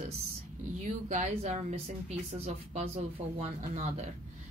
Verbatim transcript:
this. You guys are missing pieces of puzzle for one another.